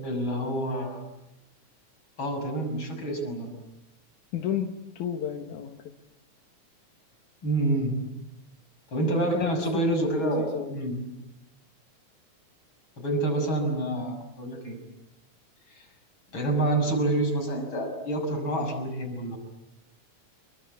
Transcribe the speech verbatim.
اللي هو اه تمام، مش فاكر اسمه ده. دون تو باين او كده. امم طب انت بقى كده على السوبر هيروز وكده. لذيذة. مم. طب انت مثلا آه، اقول لك ايه، بعيدا بقى عن السوبر هيروز، مثلا انت ايه اكتر نوع افلام بتحبه؟ ولا